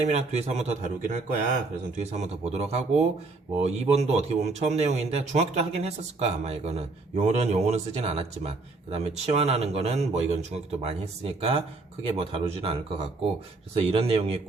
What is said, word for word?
쌤이랑 뒤에서 한번 더 다루긴 할 거야. 그래서 뒤에서 한번 더 보도록 하고, 뭐 이 번도 어떻게 보면 처음 내용인데 중학교 때 하긴 했었을 거야 아마. 이거는 용어는 용어는 쓰진 않았지만, 그 다음에 치환하는 거는 뭐 이건 중학교 때 많이 했으니까 크게 뭐 다루지는 않을 것 같고, 그래서 이런 내용이 있고,